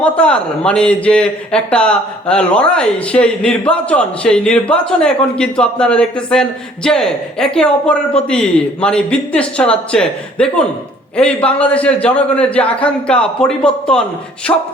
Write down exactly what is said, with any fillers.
ক্ষমতার মানে যে একটা লড়াই, সেই নির্বাচন সেই নির্বাচনে এখন কিন্তু আপনারা দেখতেছেন যে একে অপরের প্রতি মানে বিদ্বেষ ছড়াচ্ছে। দেখুন, এই বাংলাদেশের জনগণের যে আকাঙ্ক্ষা, পরিবর্তন, সব